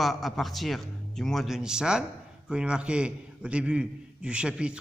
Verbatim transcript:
À partir du mois de Nissan, comme il est marqué au début du chapitre